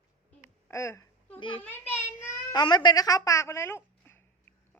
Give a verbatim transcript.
เออดีไม่เป็นนะเอาไม่เป็นก็เข้าปากไปเลยลูก